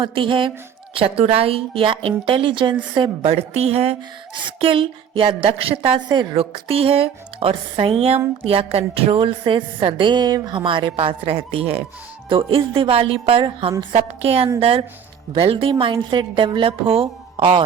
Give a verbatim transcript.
होती है, चतुराई या इंटेलिजेंस से बढ़ती है, स्किल या दक्षता से रुकती है और संयम या कंट्रोल से सदैव हमारे पास रहती है। तो इस दिवाली पर हम सबके अंदर वेल्दी माइंडसेट डेवलप हो और